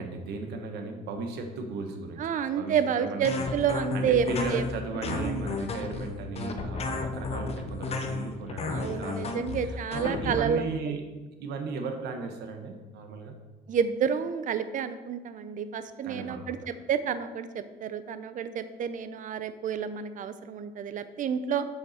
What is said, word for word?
అంటే దేనికన్నా గాని భవిష్యత్తు గోల్స్ ఆ! గురించి. అంతే భవిష్యత్తు అంటే భవిష్యత్తులో అంతే అంటే పిల్లలు ఎప్పుడేం చదవాలి, మన రిటైర్మెంట్ అని ఆహ్, రకరకాలుగా ఉంటాయి. కొంతమంది ఇల్లు కొనడం అవును. కారు నిజంగే చాలా అంటే ఇవన్నీ, కలలుంటాయి. ఇవన్నీ ఎవరు ప్లాన్ చేస్తారండి నార్మల్‌గా? ఇద్దరం కలిపే అనుకుంటామండి. ఫస్ట్ కలిపి నేనొకటి అనుకుంటారు. చెప్తే తనొకటి చెప్తారు. తనొకటి చెప్తే నేను ఆ! రేపు ఇలా మనకు అవసరం ఉంటది. లేకపోతే ఇంట్లో